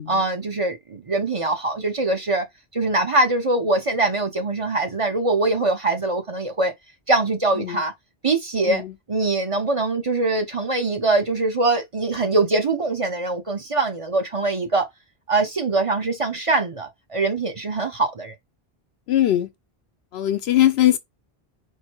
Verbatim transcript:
呃，就是人品要好，就这个是就是哪怕就是说我现在没有结婚生孩子，但如果我以后有孩子了，我可能也会这样去教育嗯。他。比起嗯。你能不能就是成为一个就是说一很有杰出贡献的人，我更希望你能够成为一个，呃，性格上是向善的，呃，人品是很好的人。嗯，哦，你今天分